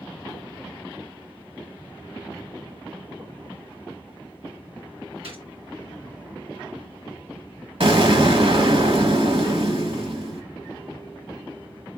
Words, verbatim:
(no speech)